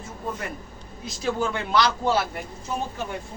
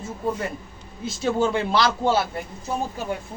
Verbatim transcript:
করবেন স্টেপ ভাই মার্কও লাগবে চমৎকার ভাই।